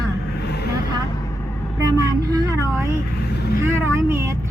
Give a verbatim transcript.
นะคะประมาณห้าร้อย ห้าร้อยเมตร